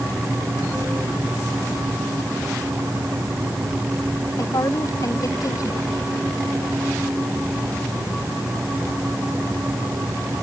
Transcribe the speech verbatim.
The garden is connected to